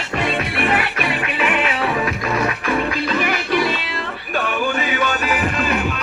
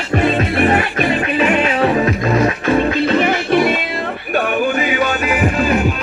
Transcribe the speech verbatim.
(no speech)